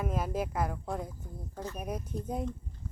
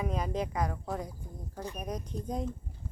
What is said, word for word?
આ દેકારો કરે ઘડી રેઠી જાય ને